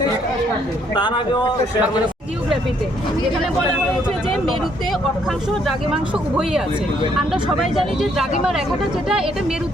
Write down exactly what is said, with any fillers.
তার আগেও জিওগ্রাফিতে এখানে বলা হয়েছে যে মেরুতে অক্ষাংশ দ্রাঘিমাংশ উভয়ই আছে। আমরা সবাই জানি যে দ্রাঘিমা রেখাটা যেটা এটা মেরু